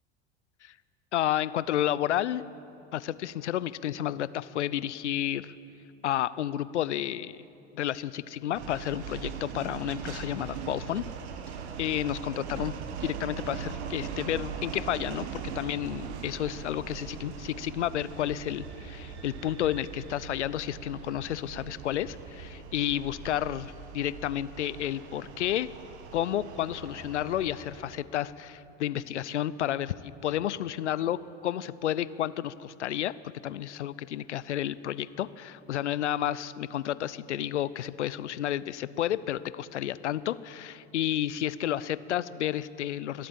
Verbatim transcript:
Ah, en cuanto a lo laboral, para serte sincero, mi experiencia más grata fue dirigir a un grupo de Relación Six Sigma para hacer un proyecto para una empresa llamada Qualphone. Eh, nos contrataron directamente para hacer, este, ver en qué falla, ¿no? Porque también eso es algo que hace Sig- Six Sigma, ver cuál es el, el punto en el que estás fallando, si es que no conoces o sabes cuál es, y buscar directamente el por qué, cómo, cuándo solucionarlo y hacer facetas de investigación para ver si podemos solucionarlo, cómo se puede, cuánto nos costaría, porque también eso es algo que tiene que hacer el proyecto. O sea, no es nada más me contratas y te digo que se puede solucionar, es de se puede, pero te costaría tanto. Y si es que lo aceptas, ver este, los resultados